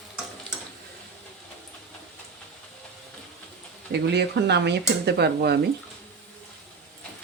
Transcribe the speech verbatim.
এগুলি এখন নামিয়ে ফেলতে পারবো আমি।